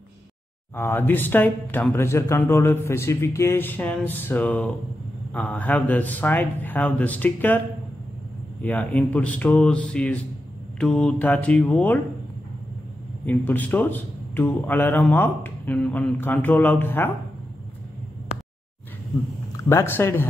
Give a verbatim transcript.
Uh, this type temperature controller specifications so uh, have the side have the sticker. Yeah, input stores is two thirty volt. Input stores, two alarm out and one control out have. Backside